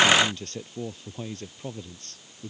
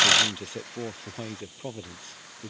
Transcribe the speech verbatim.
begin to set forth the ways of providence,